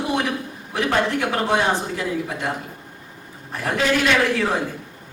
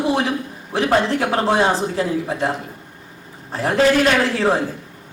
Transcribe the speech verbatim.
പോലും ഒരു പരിധിക്കപ്പുറം പോയി ആസ്വദിക്കാൻ എനിക്ക് പറ്റാറില്ല. അയാളുടെ ഏരിയയിൽ അയാൾ ഹീറോ അല്ലേ.